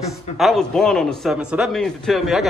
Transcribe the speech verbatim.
I was born on the seventh, so that means to tell me I got